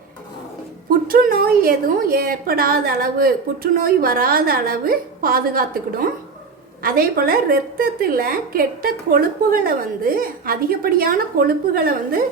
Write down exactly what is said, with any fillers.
புற்றுநோய் எதுவும் ஏற்படாத அளவு, புற்றுநோய் வராத அளவு பாதுகாத்துக்கிடும். அதே போல் இரத்தத்தில் கெட்ட கொழுப்புகளை வந்து அதிகப்படியான கொழுப்புகளை வந்து